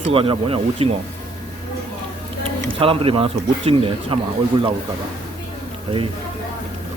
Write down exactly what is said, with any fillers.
수가 아니라 뭐냐, 오징어. 사람들이 많아서 못 찍네. 차마 얼굴 나올까봐. 에이.